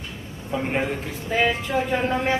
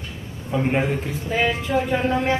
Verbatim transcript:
familiar de Cristo? De hecho, yo no me